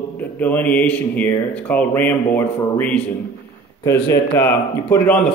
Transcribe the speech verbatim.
delineation here. It's called ram board for a reason, because it uh, you put it on the